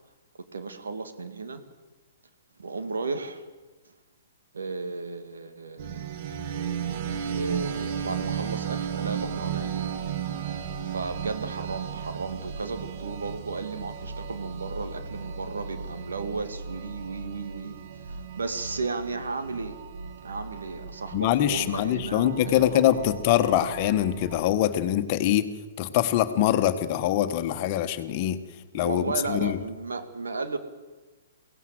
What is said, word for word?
كنت يا باشا اخلص من هنا واقوم رايح آه بعد ما اخلص فبجد حرمت حرمت وكذا دكتور برضه قال لي ما عرفش تاكل من بره، الاكل من بره بيبقى ملوث وي وي وي وي بس يعني هعمل ايه؟ هعمل ايه يا صاحبي؟ معلش معلش، هو انت كده كده بتضطر احيانا كده هوت ان انت ايه تخطف لك مره كده هوت ولا حاجه، عشان ايه لو والله لا لا مثلا. ما ما قال